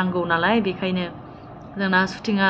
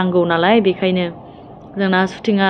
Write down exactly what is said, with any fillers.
नांगौ नालाय बेखायनो जोंना शुटिंआ